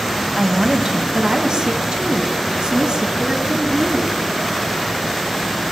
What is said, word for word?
I wanted to, but I was sick too. So sick that I couldn't eat.